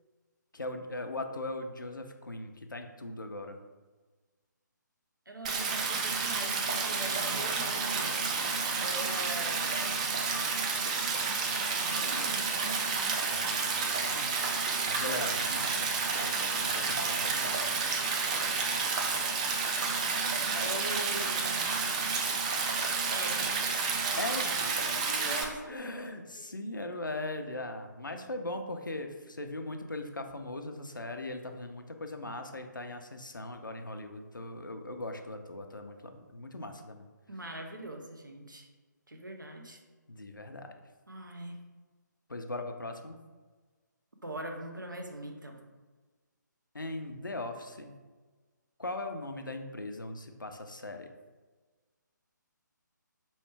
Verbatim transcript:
Que é o, é, o ator é o Joseph Quinn, que tá em tudo agora. Eu não lembro Sim, era o Ed. Ah, mas foi bom porque serviu muito pra ele ficar famoso essa série. E ele tá fazendo muita coisa massa e tá em ascensão agora em Hollywood. Então, eu, eu gosto do ator, o ator é muito, muito massa também. Maravilhoso, gente. De verdade. De verdade. Ai. Pois bora pra próxima? Bora, vamos pra mais uma então. Em The Office, qual é o nome da empresa onde se passa a série?